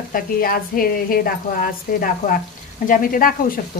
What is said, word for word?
शकता की आज हे हे दाखवा, आज ते दाखवा, म्हणजे आम्ही ते दाखवू शकतो.